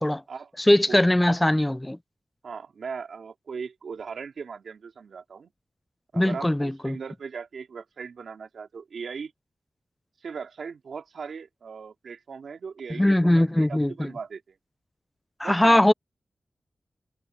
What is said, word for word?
थोड़ा स्विच करने में आसानी होगी। हाँ, मैं आपको एक उदाहरण के माध्यम से समझाता हूँ। बिल्कुल, बिल्कुल। फिंगर पे जाके एक वेबसाइट बनाना चाहते हो, एआई से वेबसाइट बहुत सारे प्लेटफॉर्म है जो एआई हम्म हम्म हम्म हम्म बनवा देते हैं। हाँ हो